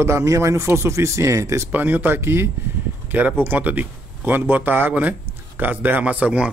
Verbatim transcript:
da minha, mas não foi o suficiente. Esse paninho tá aqui, que era por conta de quando botar água, né? Caso derramasse alguma